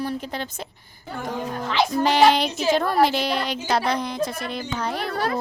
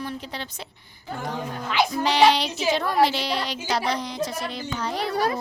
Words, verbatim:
उनकी तरफ से। तो मैं एक टीचर हूँ, मेरे एक दादा हैं, चचेरे भाई, वो